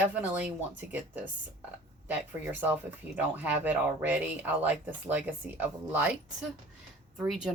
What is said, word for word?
Definitely want to get this uh, deck for yourself if you don't have it already. I like this Legacy of Light. Three